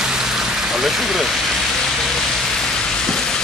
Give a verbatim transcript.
Alexandre.